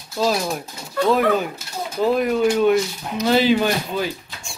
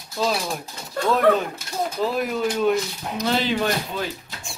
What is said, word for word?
Oi, oi, oi, oi, oi, oi, oi, ai, mãe, foi.